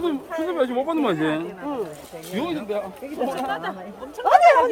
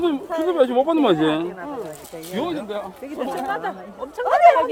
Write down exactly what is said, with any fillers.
큰 소리 하지 못 받는 맛이야. 비오던데. 엄청